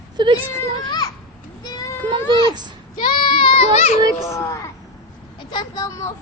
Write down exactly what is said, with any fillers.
Felix, come on. Come on, Felix. Come on, Felix. It's a slow motion.